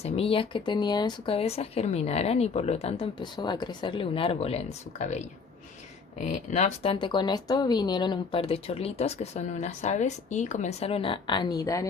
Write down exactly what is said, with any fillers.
semillas que tenía en su cabeza germinaran y por lo tanto empezó a crecerle un árbol en su cabello. Eh, no obstante, con esto vinieron un par de chorlitos que son unas aves y comenzaron a anidar